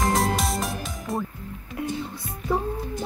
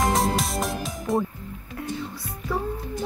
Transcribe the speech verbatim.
Ой. Еустом.